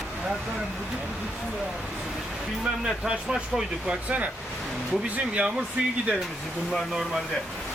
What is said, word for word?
Bilmem ne taş maş koyduk baksana. Bu bizim yağmur suyu giderimiz bunlar normalde.